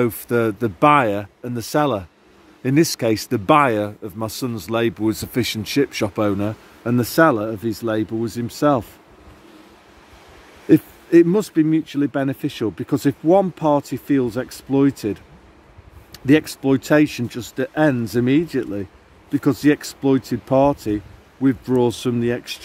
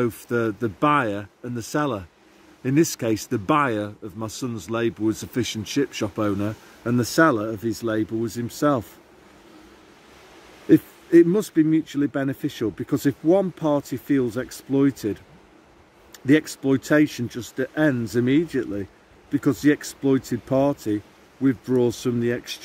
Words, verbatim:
both the, the buyer and the seller. In this case, the buyer of my son's label was a fish and chip shop owner, and the seller of his label was himself. If, it must be mutually beneficial, because if one party feels exploited, the exploitation just ends immediately, because the exploited party withdraws from the exchange.